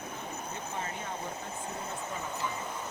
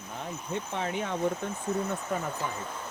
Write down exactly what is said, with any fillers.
हा, हे पाणी आवर्तन सुरू नसतानाच आहे.